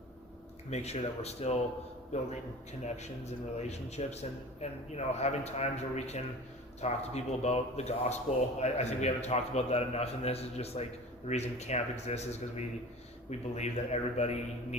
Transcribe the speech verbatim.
make sure that we're still building connections and relationships, and, and you know, having times where we can talk to people about the gospel. I, I think we haven't talked about that enough, and this is just like the reason camp exists is because we we believe that everybody